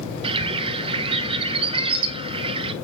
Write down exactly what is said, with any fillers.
(no speech)